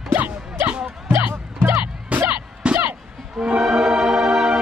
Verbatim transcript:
Dad, Dad, Dad, Dad, Dad, Dad.